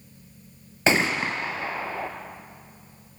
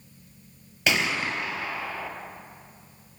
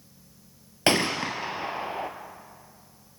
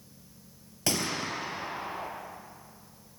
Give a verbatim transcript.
(no speech)